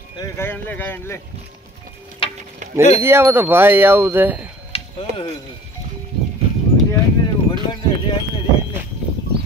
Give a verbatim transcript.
એ ગાયન લે ગાયન લે મેરી દિયામાં તો ભાઈ આવું છે